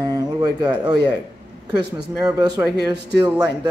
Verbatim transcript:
And what do I got? Oh yeah, Christmas mirror bus right here, still lighting up.